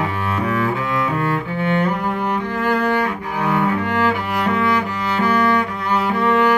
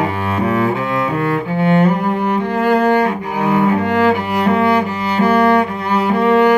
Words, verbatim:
(no speech)